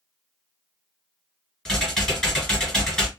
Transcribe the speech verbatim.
(no speech)